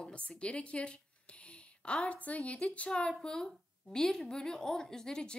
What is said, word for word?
olması gerekir. Artı yedi çarpı bir bölü on üzeri c